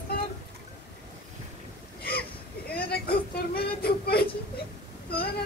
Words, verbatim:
Y de recostarme en tu cuello toda la